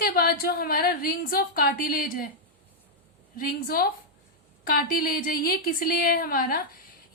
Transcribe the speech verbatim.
उसके बाद जो हमारा रिंग्स ऑफ कार्टिलेज है, रिंग्स ऑफ कार्टिलेज है, ये किस लिए है हमारा,